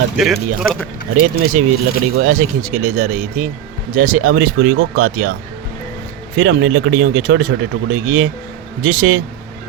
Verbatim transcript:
ले लिया। रेत में से भी लकड़ी को ऐसे खींच के ले जा रही थी जैसे अमरीश पुरी को कातिया। फिर हमने लकड़ियों के छोटे छोटे टुकड़े किए जिससे